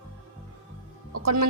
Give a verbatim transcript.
kon man